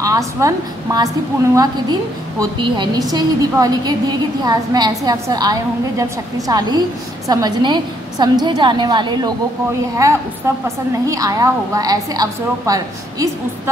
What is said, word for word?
आसवन मास की पूर्णिमा के दिन होती है। निश्चय ही दीपावली के दीर्घ इतिहास में ऐसे अवसर आए होंगे जब शक्तिशाली समझने समझे जाने वाले लोगों को यह उत्सव पसंद नहीं आया होगा। ऐसे अवसरों पर इस उत्सव